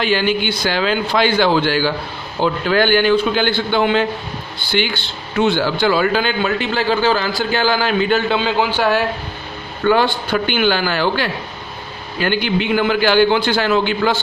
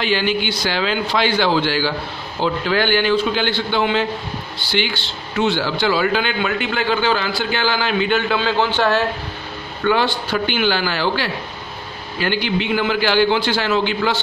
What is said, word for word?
यानी कि seven five ज़ा हो जाएगा, और ट्वेल्व यानी उसको क्या लिख सकता हूँ मैं, सिक्स टू ज़ा। अब चलो अल्टरनेट मल्टीप्लाई करते हैं और आंसर क्या लाना है, मिडल टर्म में कौन सा है, प्लस थर्टीन लाना है। ओके, यानी कि बिग नंबर के आगे कौन सी साइन होगी, प्लस